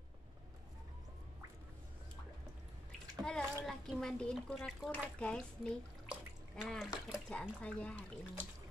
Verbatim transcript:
Halo, lagi mandiin kura-kura guys nih. Nah, kerjaan saya hari ini